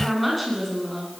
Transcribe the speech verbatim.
Kann manchen das immer.